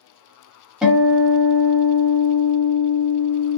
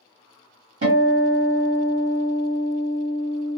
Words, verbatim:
(no speech)